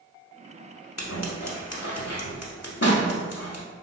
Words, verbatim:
(no speech)